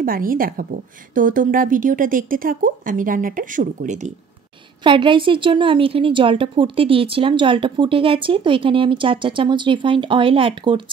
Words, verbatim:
বানিয়ে দেখাবো। তো তোমরা ভিডিওটা দেখতে থাকো, আমি রান্নাটা শুরু করে দিই। ফ্রাইড রাইসের জন্য আমি এখানে জলটা ফুটতে দিয়েছিলাম, জলটা ফুটে গেছে। তো এখানে আমি চার চার চামচ রিফাইন্ড অয়েল অ্যাড করছি।